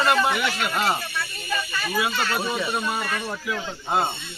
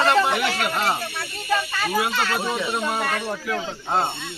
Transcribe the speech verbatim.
నువ్వెంత ప్రతివర్తనం మాట్లాడతావు అట్లే ఉంటుంది.